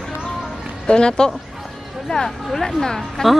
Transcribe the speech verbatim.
Ito na to. Wala, wala na. Ah.